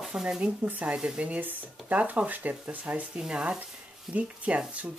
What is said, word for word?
von der linken Seite, wenn ihr es da drauf steppt, das heißt die Naht liegt ja zu